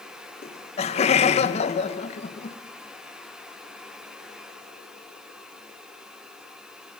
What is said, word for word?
(no speech)